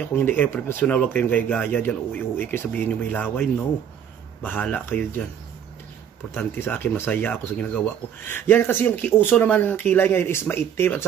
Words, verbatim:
Kung hindi kayo professional, huwag kayong gaya-gaya dyan, uwi-uwi kayo, sabihin nyo may laway. No, bahala kayo dyan. Importante sa akin, masaya ako sa ginagawa ko. Yan kasi yung uso naman ng kilay ngayon is maitim at